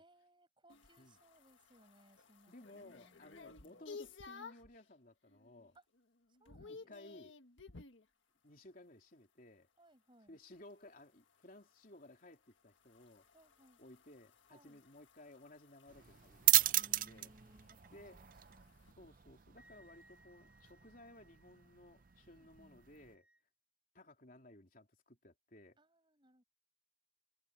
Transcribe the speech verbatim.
高級そうですよね。でもあれもともとスペイン料理屋さんだったのを一回にしゅうかんぐらい閉めて、それで修行かあフランス修行から帰ってきた人を置いて始めもう一回同じ名前だけ始めてでそうそうそうだから割とこう食材は日本の旬のもので高くならないようにちゃんと作ってあって。